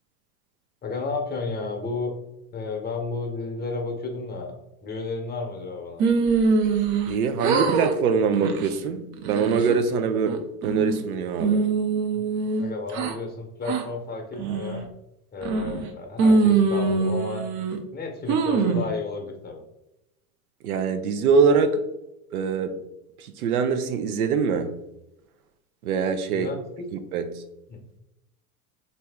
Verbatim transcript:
Aga ne yapıyorsun ya? Bu e, ben bu dizilere bakıyordum da bir önerin var mı acaba bana? İyi. Hangi platformdan bakıyorsun? Ben ona göre sana bir öneri sunayım abi. Aga bana biliyorsun platform fark etmiyor. E, Her çeşit aldım ama Netflix olsa daha iyi olabilir tabii. Yani dizi olarak e, Peaky Blinders'ı izledin mi? Veya Peaky şey Blinders. Breaking Bad.